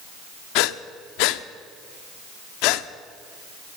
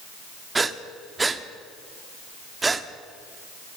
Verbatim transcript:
(no speech)